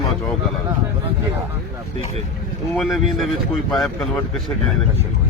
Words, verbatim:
ਚੌਕ ਵਾਲਾ ਠੀਕ ਹੈ ਉਹ ਵਾਲੇ ਵੀ ਇਹਦੇ ਵਿੱਚ ਕੋਈ ਪਾਈਪ ਕਲਵਟ ਕਿਸੇ ਗਏ